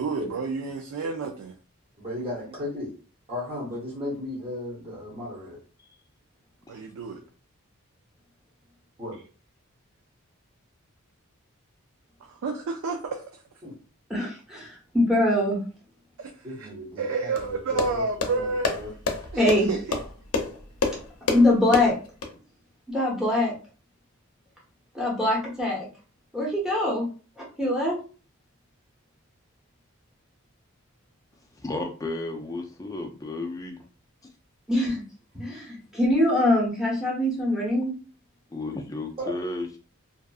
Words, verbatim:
Do it, bro. You ain't saying nothing. Bro, you gotta click it. Or hum, but just make me uh, the uh, moderator. How you do it? What? Bro. Hell no, bro. Hey. The black. That black. That black attack. Where'd he go? He left? My bad. What's up, baby? Can you um cash out me some money? What's your cash?